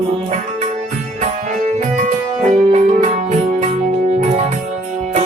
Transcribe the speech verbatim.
(no speech)